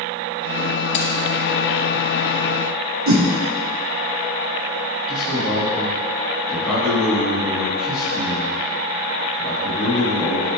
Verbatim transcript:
Isso é nova. Tocada no no no Kiss Kiss, né. Ela ficou bem grandona.